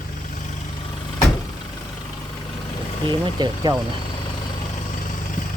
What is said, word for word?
ขี่มาเจอเจ้าเนี่ย